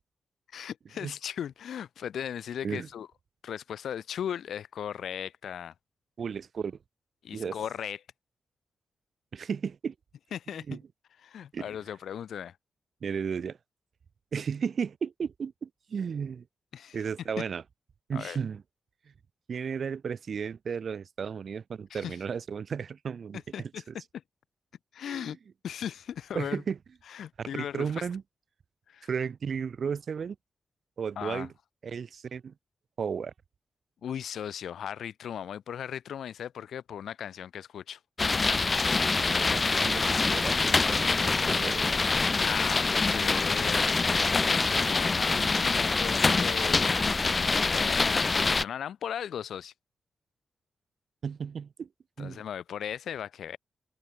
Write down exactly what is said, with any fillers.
Es chul. Puede decirle que Es su respuesta de chul es correcta. cool, es cool. Is Quizás. correct. Ahora, o sea, pregúnteme. Eres ya. Esa está buena. A ver. ¿Quién era el presidente de los Estados Unidos cuando terminó la Segunda Guerra Mundial? A ver, digo ¿Harry la respuesta. Truman, Franklin Roosevelt o Dwight Ah. Eisenhower? Uy, socio, Harry Truman. Voy por Harry Truman y ¿sabe por qué? Por una canción que escucho. Ah, para que vea. Sonarán por algo, socio. Entonces me voy por ese, va que ver.